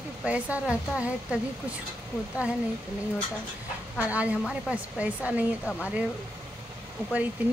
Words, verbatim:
पैसा रहता है तभी कुछ होता है, नहीं तो नहीं होता। और आज हमारे पास पैसा नहीं है तो हमारे ऊपर इतनी